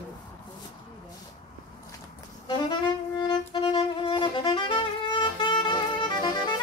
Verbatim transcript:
(no speech)